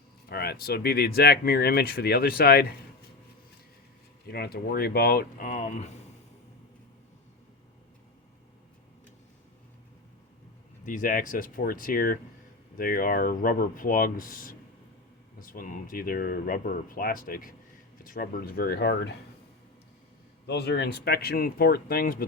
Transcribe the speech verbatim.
Alright, so it'd be the exact mirror image for the other side. You don't have to worry about um, these access ports here. They are rubber plugs. This one's either rubber or plastic. If it's rubber, it's very hard. Those are inspection port things, but